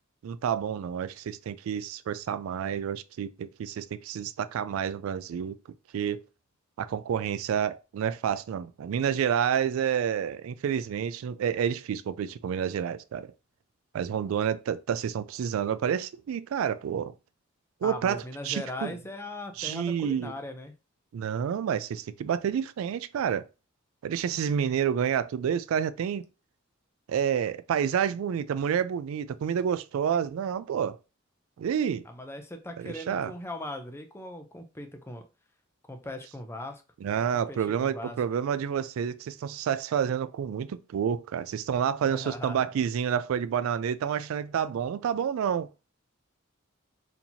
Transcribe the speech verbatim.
não tá bom, não. Eu acho que vocês têm que se esforçar mais. Eu acho que, que vocês têm que se destacar mais no Brasil, porque a concorrência não é fácil, não. A Minas Gerais é, infelizmente, não- é, é difícil competir com Minas Gerais, cara. Mas Rondônia, tá, tá- vocês estão precisando aparecer, e, cara, pô. Pô, Ah, mas prato Minas típico Gerais é a terra da de. culinária, né? Não, mas vocês têm que bater de frente, cara. Vai deixar esses mineiros ganhar tudo aí, os caras já têm é, paisagem bonita, mulher bonita, comida gostosa. Não, pô. E aí? Ah, mas aí você tá Vai querendo que o deixar? Real Madrid com, compita com, compete com o Vasco, vai Não, o competir com problema, o o Vasco. problema de vocês é que vocês estão se satisfazendo com muito pouco, cara. Vocês estão lá fazendo seus tambaquizinhos na folha de bananeira e estão achando que tá bom. Não tá bom, não.